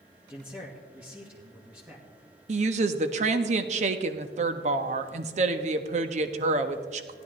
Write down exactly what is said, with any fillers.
Genseric received him with respect. He uses the transient shake in the third bar instead of the appoggiatura, which